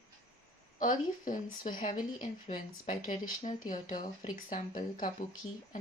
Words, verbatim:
Early films were heavily influenced by traditional theatre, for example kabuki and